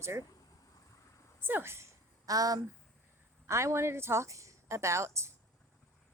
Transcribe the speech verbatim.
So, um, I wanted to talk about